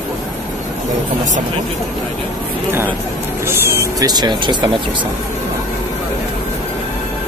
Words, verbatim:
To masz samochód? A, jakieś dwieście trzysta metrów są.